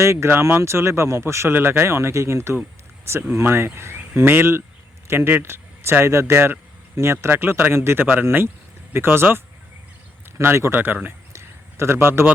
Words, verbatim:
গ্রামাঞ্চলে বা মফস্বল এলাকায় অনেকেই কিন্তু মানে মেল ক্যান্ডিডেট চাহিদা দেওয়ার নিয়ত রাখলেও তারা কিন্তু দিতে পারেন নাই বিকজ অফ নারী কোটার কারণে। তাদের বাধ্যবাধকতা